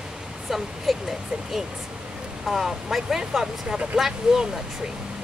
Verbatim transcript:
some pigments and inks. Uh, my grandfather used to have a black walnut tree.